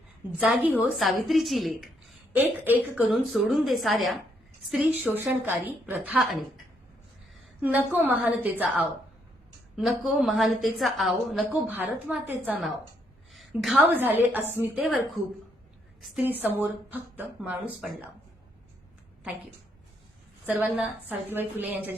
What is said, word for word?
जागी हो सावित्रीची लेक, एक एक करून सोडून दे साऱ्या स्त्री शोषणकारी प्रथा अनेक. नको महानतेचा आव, नको महानतेचा आव, नको भारत मातेचा नाव. घाव झाले अस्मितेवर खूप, स्त्री समोर फक्त माणूस पडला. थँक्यू. सर्वांना सावित्रीबाई फुले यांच्या